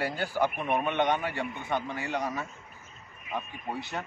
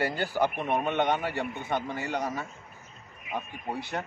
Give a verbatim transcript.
Changes आपको normal लगाना है, जंप के साथ में नहीं लगाना है। आपकी पोजीशन